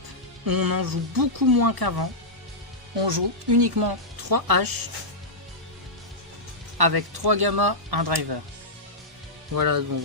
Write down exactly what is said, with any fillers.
On en joue beaucoup moins qu'avant. On joue uniquement trois H avec trois gamma, un driver. Voilà, donc